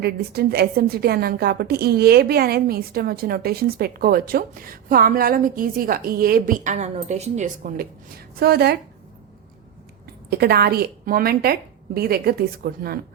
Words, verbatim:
Distance ఎస్ఎంసిటీ అన్నాను కాబట్టి ఈ ఏబి అనేది మీ ఇష్టం వచ్చే నోటేషన్స్ పెట్టుకోవచ్చు. ఫార్ములాలో మీకు ఈజీగా ఈ ఏబి అని నోటేషన్ చేసుకోండి. సో దట్ ఇక్కడ ఆర్ఏ మొమెంట్ అట్ బి దగ్గర తీసుకుంటున్నాను.